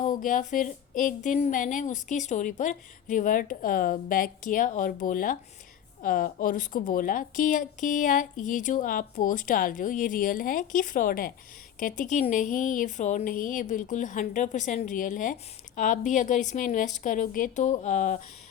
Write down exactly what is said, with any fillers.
हो गया। फिर एक दिन मैंने उसकी स्टोरी पर रिवर्ट बैक किया और बोला और उसको बोला कि कि यार ये जो आप पोस्ट डाल रहे हो ये रियल है कि फ्रॉड है। कहती कि नहीं ये फ्रॉड नहीं, ये बिल्कुल हंड्रेड परसेंट रियल है। आप भी अगर इसमें इन्वेस्ट करोगे तो आ,